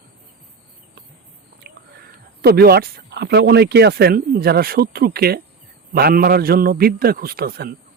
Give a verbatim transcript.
তো ভিউয়ার্স, আপনারা অনেকে আছেন যারা শত্রুকে বান মারার জন্য বিদ্যা খুঁজতেছেন।